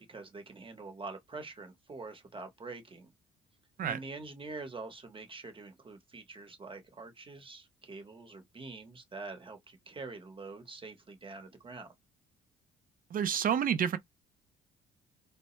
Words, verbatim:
because they can handle a lot of pressure and force without breaking. And Right. the engineers also make sure to include features like arches, cables, or beams that help to carry the load safely down to the ground. There's so many different